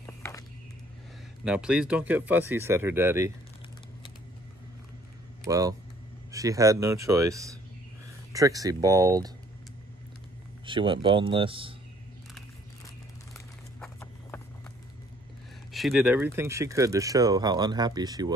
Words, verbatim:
Now please don't get fussy, said her daddy. Well, she had no choice. Trixie bawled. She went boneless. She did everything she could to show how unhappy she was.